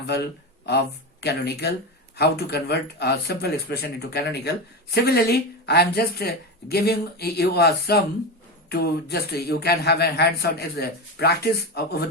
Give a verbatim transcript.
example of canonical, how to convert a simple expression into canonical. Similarly, I am just uh, giving you a sum to just, uh, you can have a hands-on uh, practice over